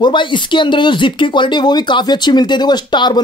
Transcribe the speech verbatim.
और भाई इसके अंदर जो जिप की क्वालिटी वो भी काफी अच्छी मिलती है। देखो स्टार